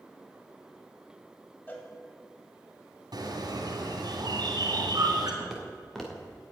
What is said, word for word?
(no speech)